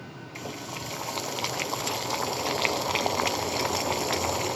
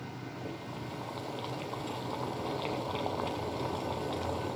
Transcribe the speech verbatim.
(no speech)